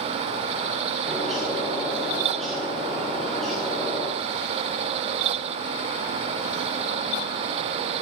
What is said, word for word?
(no speech)